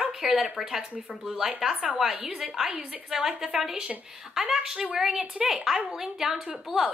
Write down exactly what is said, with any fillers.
I don't care that it protects me from blue light. That's not why I use it. I use it because I like the foundation. I'm actually wearing it today. I will link down to it below.